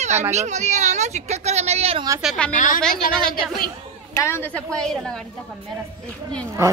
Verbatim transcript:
El mismo día de la noche, ¿qué que me dieron? Acetaminofén y no sé qué fui. ¿Sabe dónde se puede ir? A la Garita Palmeras. Es bien.